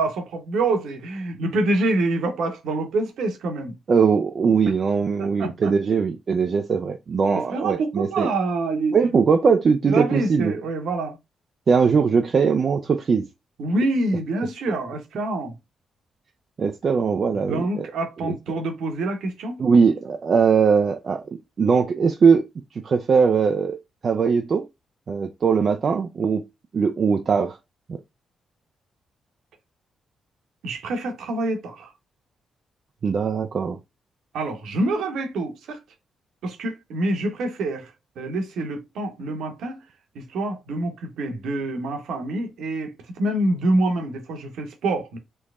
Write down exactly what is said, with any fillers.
son propre bureau. C'est... Le P D G, il ne va pas être dans l'open space quand même. Euh, oui, non, oui, P D G, oui. P D G, c'est vrai. Dans... Ouais, pourquoi pas c'est... il... Oui, pourquoi pas, tout, tout est possible. C'est... Oui, voilà. Et un jour, je crée mon entreprise. Oui, bien sûr, espérons. Espérons, voilà. Donc, oui. À ton tour de poser la question. Oui. Euh, donc, est-ce que tu préfères euh, travailler tôt, euh, tôt le matin ou, le, ou tard? Je préfère travailler tard. D'accord. Alors, je me réveille tôt, certes, parce que, mais je préfère laisser le temps le matin, histoire de m'occuper de ma famille et peut-être même de moi-même. Des fois, je fais le sport.